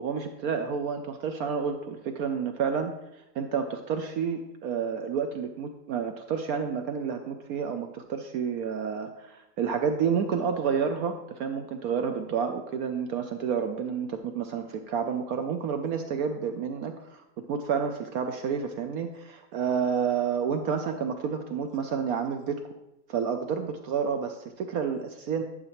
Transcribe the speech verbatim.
هو مش ابتلاء، هو انت ما اختلفتش على اللي انا قلته. الفكره ان فعلا انت ما بتختارش آه، الوقت اللي تموت، ما بتختارش يعني المكان اللي هتموت فيه، او ما بتختارش آه، الحاجات دي ممكن اه تغيرها. انت فاهم؟ ممكن تغيرها بالدعاء وكده، ان انت مثلا تدعي ربنا ان انت تموت مثلا في الكعبه المكرمه، ممكن ربنا يستجاب منك وتموت فعلا في الكعبه الشريفه. فاهمني؟ آه وانت مثلا كان مكتوب لك تموت مثلا يا عم في بيتكم، فالاقدار بتتغير اه، بس الفكره الاساسيه